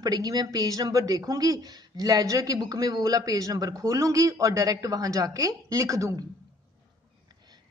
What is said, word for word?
पड़ेगी, मैं page number देखूंगी, लेजर की बुक में वो वाला पेज नंबर खोलूंगी और डायरेक्ट वहां जाके लिख दूंगी।